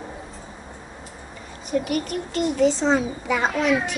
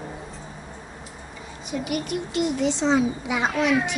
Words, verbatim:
So did you do this on that one too?